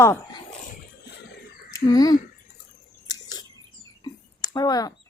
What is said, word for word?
อืมอร่อยอ่ะ